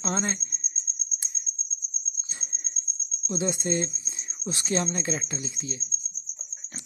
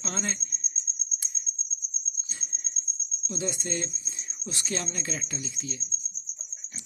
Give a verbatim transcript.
स्थान है, उधर से उसके हमने करैक्टर लिख दिए।